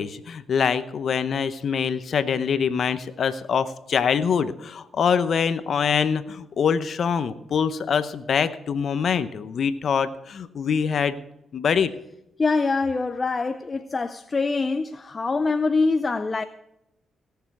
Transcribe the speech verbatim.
like when a smell suddenly reminds us of childhood, or when an old song pulls us back to moment we thought we had buried. Yeah, yeah, you're right. It's a strange how memories are like